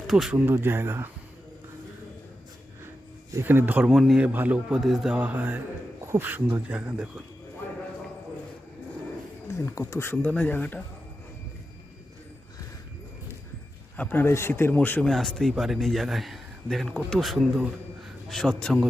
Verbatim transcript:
এত সুন্দর জায়গা, এখানে ধর্ম নিয়ে ভালো উপদেশ দেওয়া হয়, খুব সুন্দর জায়গা। দেখুন কত সুন্দর না জায়গাটা। আপনারা এই শীতের মরশুমে আসতেই পারেন এই জায়গায়, দেখেন কত সুন্দর সৎসঙ্গ